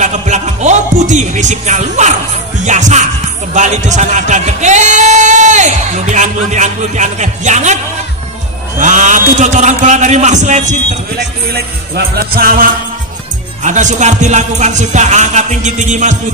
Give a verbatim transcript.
ke belakang. Oh Budi, risipnya luar biasa. Kembali di sana ada dek. Ludian, ludian, ludian kayak banget. Nah, itu cocoran bola dari Mas Lensin terwilek-wilek dua belas sama. Ada Sukarti lakukan sudah angkat tinggi-tinggi Mas Budi.